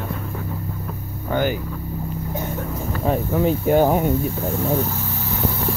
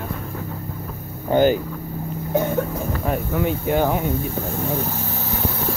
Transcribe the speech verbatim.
Hey, hey, let me get on and get that another.